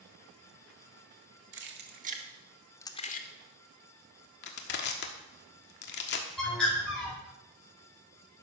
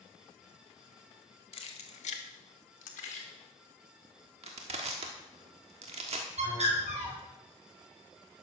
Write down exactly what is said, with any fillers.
(no speech)